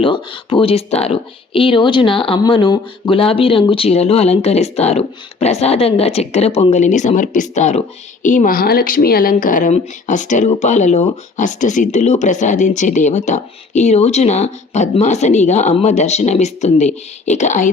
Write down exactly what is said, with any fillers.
లో పూజిస్తారు. ఈ రోజున అమ్మను గులాబీ రంగు చీరలో అలంకరిస్తారు. ప్రసాదంగా చక్కెర పొంగలిని సమర్పిస్తారు. ఈ మహాలక్ష్మి అలంకారం అష్టరూపాలలో అష్టసిద్ధులు ప్రసాదించే దేవత. ఈ రోజున పద్మాసనిగా అమ్మ దర్శనమిస్తుంది. ఇక ఐదు